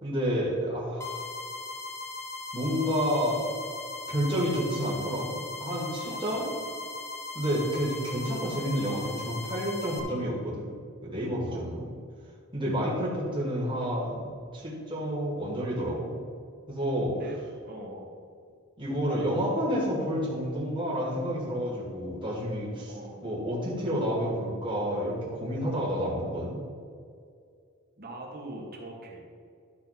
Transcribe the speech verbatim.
근데 아 뭔가 별점이 좋진 않더라고. 한 칠 점? 근데 걔 괜찮고 재밌는 영화 대충 한 팔 점 구 점이었거든. 그 네이버 기준으로. 근데 마인크래프트는 한 칠 점 일 점이더라고. 그래서 네, 어, 이거를 영화관에서 볼 정도인가라는 생각이 들어가지고 나중에 어. 뭐 오티티로 나오면 볼까 이렇게 고민하다가 나도 안 봤거든. 나도 정확해.